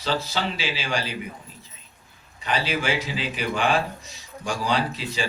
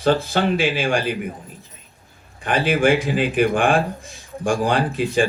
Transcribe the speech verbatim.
सत्संग देने वाली भी होनी चाहिए। खाली बैठने के बाद भगवान की चर्चा